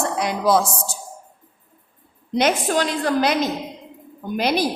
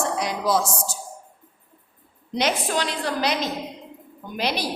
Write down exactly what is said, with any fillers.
and vast. Next one is a many. Many